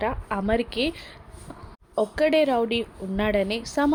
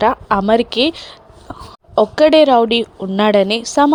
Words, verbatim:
అమర్కి ఒక్కడే రౌడీ ఉన్నాడని సమా